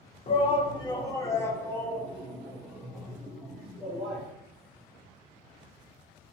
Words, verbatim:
From your apple.